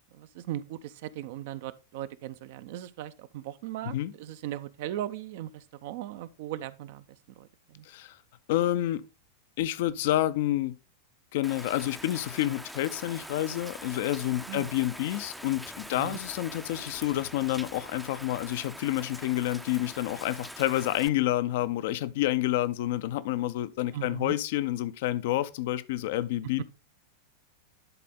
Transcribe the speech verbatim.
Was ist 'n gutes Setting, um dann dort Leute kennenzulernen? Ist es vielleicht auf'm Wochenmarkt? Mhm. Ist es in der Hotellobby, im Restaurant? Wo lernt man da am besten Leute kennen? Ähm, ich würde sagen, genere also, ich bin nicht so viel in Hotels, wenn ich reise, also, eher so in Mhm. Airbnbs und da ist Mhm. es dann tatsächlich so, dass man dann auch einfach mal also, ich habe viele Menschen kennengelernt, die mich dann auch einfach teilweise eingeladen haben oder ich habe die eingeladen, so, ne? Dann hat man immer so seine kleinen Mhm. Häuschen in so 'nem kleinen Dorf zum Beispiel, so Airbnb